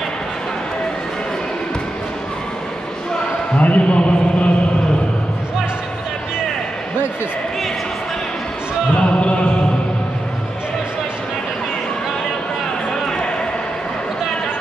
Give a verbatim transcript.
Бэкфист.